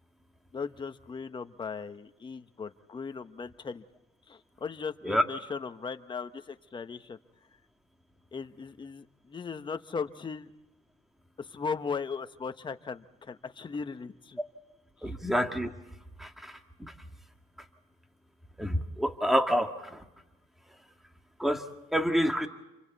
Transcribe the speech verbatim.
not just growing up by age, but growing up mentally. What you just made Yeah. mention of right now, this explanation, is, is, is this is not something a small boy or a small child can can actually relate to. Exactly. And what? How? Because every day is Christmas.